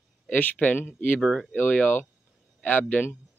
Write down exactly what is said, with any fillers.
Ishpin, Eber, Eliel, Abdon,